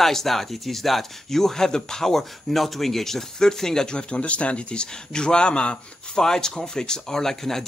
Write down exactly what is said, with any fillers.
realize that, it is that you have the power not to engage. The third thing that you have to understand, it is drama, fights, conflicts are like an addiction.